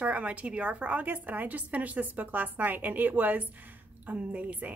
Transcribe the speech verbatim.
start on my T B R for August, and I just finished this book last night and it was amazing.